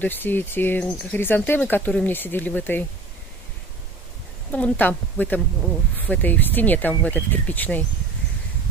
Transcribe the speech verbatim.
Да все эти хризантемы, которые у меня сидели в этой, ну, вон там, в этом, в этой в стене, там, в этой в кирпичной.